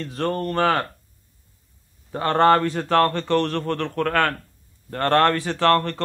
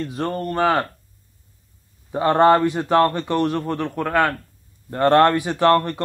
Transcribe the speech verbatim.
zomaar de Arabische taal gekozen voor de Koran. De Arabische taal gekozen